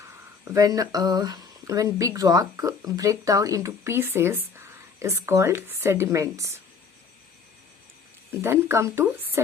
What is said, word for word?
when uh, when big rock break down into pieces is called sediments. Then come to